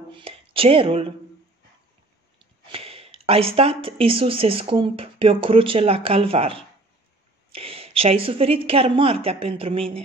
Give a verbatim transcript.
cerul. Ai stat, Iisuse scump, pe o cruce la calvar și ai suferit chiar moartea pentru mine.